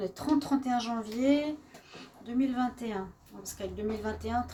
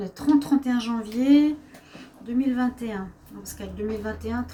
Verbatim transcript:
Le trente trente et un janvier deux mille vingt et un. Parce qu'avec deux mille vingt et un,